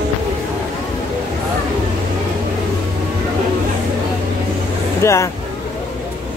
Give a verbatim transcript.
Udah.